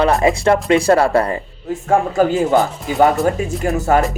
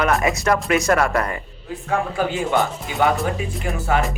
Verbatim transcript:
वाला extra pressure आता है। तो इसका मतलब ये हुआ कि वाघभट्ट जी के अनुसार